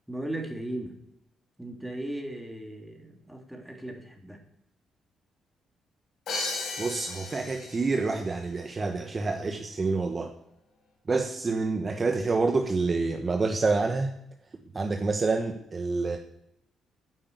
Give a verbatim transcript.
بقولك يا هيما، انت ايه اكتر اكلة بتحبها؟ بص، هو في اكلات كتير الواحد يعني بيعشاها بيعشاها عيش السنين والله. بس من الاكلات الحلوه برضك اللي ما اقدرش استغنى عنها، عندك مثلا